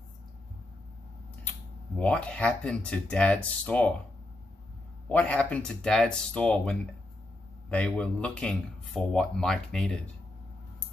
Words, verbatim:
What happened to Dad's store? What happened to Dad's store when they were looking for what Mike needed?